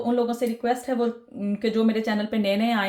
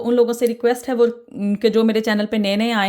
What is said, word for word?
उन लोगों से रिक्वेस्ट है वो कि जो मेरे चैनल पे नए नए आए